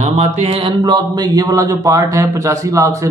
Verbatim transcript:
हम आते हैं एन ब्लॉक में, ये वाला जो पार्ट है पचासी लाख से